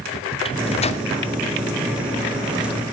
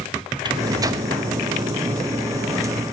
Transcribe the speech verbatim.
(no speech)